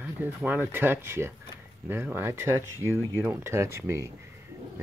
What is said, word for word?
I just want to touch you. No, I touch you, you don't touch me.